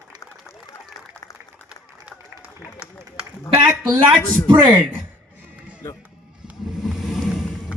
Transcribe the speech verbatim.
Back lat spread.